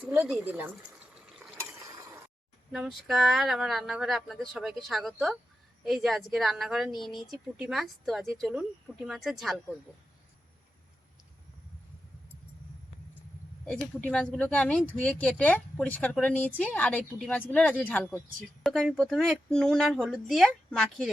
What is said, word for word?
গুলো দিয়ে দিলাম। নমস্কার, আমার রান্নাঘরে আপনাদের সবাইকে স্বাগত। এই যে আজকে রান্নাঘরে নিয়ে নিয়েছি পুঁটি মাছ। তো আজকে চলুন পুঁটি মাছের ঝাল করব। এই যে পুঁটি মাছগুলোকে আমি ধুয়ে কেটে পরিষ্কার করে নিয়েছি, আর এই পুঁটি মাছগুলোর আজকে ঝাল করছি। ওকে আমি প্রথমে একটু নুন আর হলুদ দিয়ে মাখিয়ে